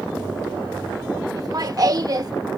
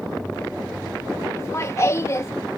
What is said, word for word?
My anus.